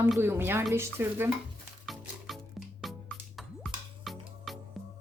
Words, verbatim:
Duyumu yerleştirdim.